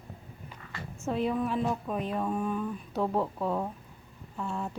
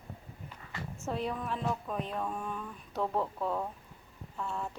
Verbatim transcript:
So yung ano ko, yung tubo ko, uh,